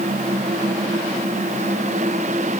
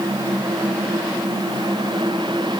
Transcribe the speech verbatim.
(no speech)